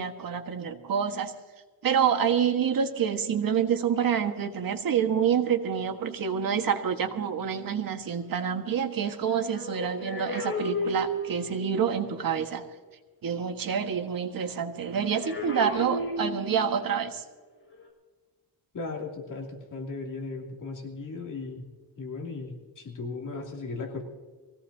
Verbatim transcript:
con aprender cosas, pero hay libros que simplemente son para entretenerse y es muy entretenido porque uno desarrolla como una imaginación tan amplia que es como si estuvieras viendo esa película que es el libro en tu cabeza. Y es muy chévere y es muy interesante. Deberías intentarlo algún día otra vez. Claro, total, total, debería leer un poco más seguido y, y bueno, y si tú me vas a seguir la corriente